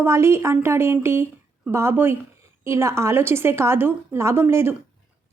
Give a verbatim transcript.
వాలి అంటాడేంటి? బాబోయ్, ఇలా ఆలోచిస్తే కాదు, లాభం లేదు.